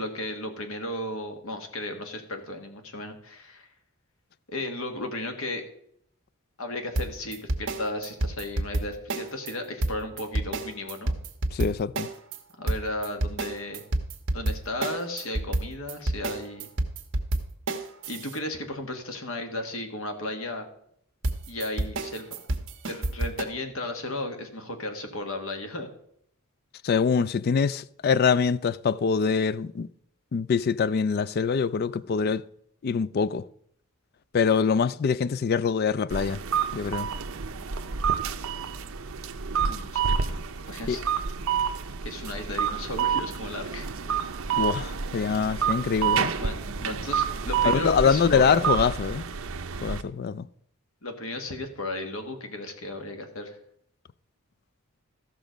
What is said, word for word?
Lo que lo primero, vamos, creo, no soy experto ni mucho menos. Eh, lo, lo primero que habría que hacer si despiertas, si estás ahí una idea despierta, sería explorar un poquito, un mínimo, ¿no? Sí, exacto. A ver a dónde, dónde estás, si hay comida, si hay... ¿Y tú crees que, por ejemplo, si estás en una isla así como una playa y hay selva, ¿te rentaría entrar a la selva o es mejor quedarse por la playa? Según, si tienes herramientas para poder visitar bien la selva, yo creo que podría ir un poco. Pero lo más inteligente sería rodear la playa, yo creo. Y... Es una isla de dinosaurios como el Ark. Buah, sería, sería increíble. Bueno, entonces, lo hablando hablando del Ark, juegazo, eh. Juegazo, juegazo. Lo primero sería explorar y luego, ¿qué crees que habría que hacer?